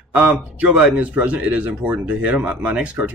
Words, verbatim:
Um, Joe Biden is president. It is important to hit him. My next cartoon